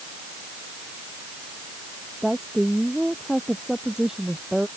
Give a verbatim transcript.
Thus, the usual test of supposition is third.